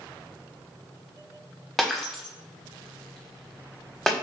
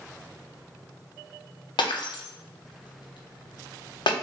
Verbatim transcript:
(no speech)